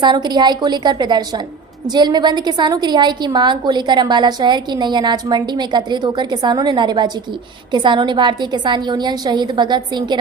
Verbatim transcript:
किसानों की रिहाई को लेकर प्रदर्शन। जेल में बंद किसानों की रिहाई की मांग को लेकर अंबाला शहर की नई अनाज मंडी में एकत्रित होकर किसानों ने नारेबाजी की। किसानों ने भारतीय किसान यूनियन शहीद भगत सिंह के